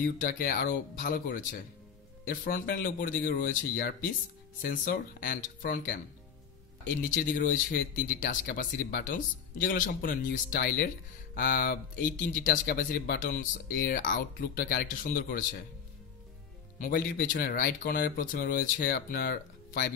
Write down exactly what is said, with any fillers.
ভিউটাকে আরো ভালো করেছে। এর ফ্রন্ট প্যানেলের উপরের দিকে রয়েছে ইয়ারপিস, সেন্সর অ্যান্ড ফ্রন্ট ক্যাম। এর নিচের দিকে রয়েছে তিনটি টাচ ক্যাপাসিটি বাটনস, যেগুলো সম্পূর্ণ নিউ স্টাইলের। এই তিনটি টাচ ক্যাপাসিটি বাটনস এর আউটলুকটাকে আরেকটা সুন্দর করেছে। মোবাইলটির পেছনে রাইট কর্নারে প্রথমে রয়েছে আপনার ফাইভ